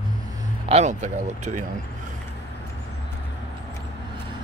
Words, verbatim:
I don't think I look too young.